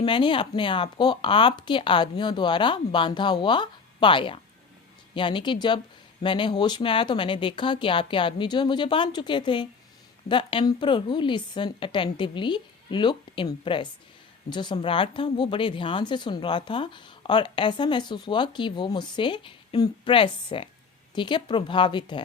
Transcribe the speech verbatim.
मैंने अपने आप को आपके आदमियों द्वारा बांधा हुआ पाया। यानी कि जब मैंने होश में आया तो मैंने देखा कि आपके आदमी जो है मुझे बांध चुके थे। The emperor who listen attentively looked impress. जो सम्राट था वो बड़े ध्यान से सुन रहा था और ऐसा महसूस हुआ कि वो मुझसे इम्प्रेस है, ठीक है, प्रभावित है।